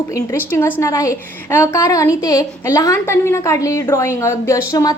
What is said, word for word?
खूप इंटरेस्टिंग असणार आहे, कारण इथे लहान तन्वीनं काढलेली ड्रॉइंग अगदी आश्रमात